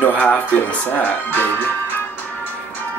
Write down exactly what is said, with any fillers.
You know how I feel inside, baby.